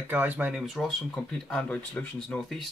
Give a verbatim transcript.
Guys, my name is Ross from Complete Android Solutions Northeast.